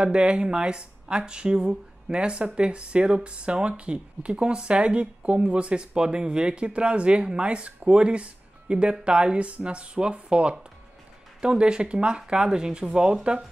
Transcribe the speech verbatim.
A D R mais ativo nessa terceira opção aqui, o que consegue, como vocês podem ver aqui, trazer mais cores e detalhes na sua foto. Então deixa aqui marcado, a gente volta